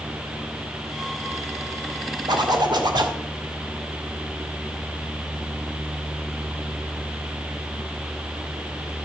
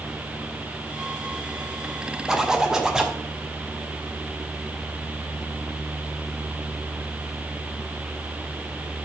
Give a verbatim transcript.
(no speech)